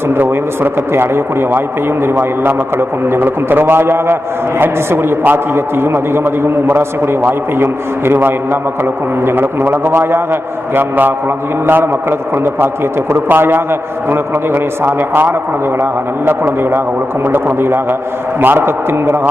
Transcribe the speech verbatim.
என்ற உயர்ந்த சுரக்கத்தை அடையக்கூடிய வாய்ப்பையும் நிறைவாக எல்லா மக்களுக்கும் எங்களுக்கும் தருவாயாக. ஹஜ் செய்யக்கூடிய பாக்கியத்தையும் அதிகம் அதிகம் உம்ரா செய்யக்கூடிய வாய்ப்பையும் நிறைவாக எல்லா மக்களுக்கும் எங்களுக்கும் வழங்குவாயாக. யா அல்லாஹ், குழந்தை இல்லாத மக்களுக்கு குழந்தை பாக்கியத்தை கொடுப்பாயாக. உங்களுடைய குழந்தைகளை சாலிஹான குழந்தைகளாக, நல்ல குழந்தைகளாக, ஒழுக்கமுள்ள குழந்தைகளாக, மார்க்கத்தின்